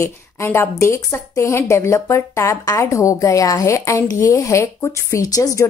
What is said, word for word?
and आप देख सकते हैं डेवलपर टैब ऐड हो गया है एंड ये है कुछ फीचर्स जो